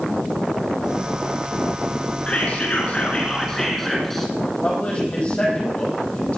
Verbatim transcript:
Published his second book,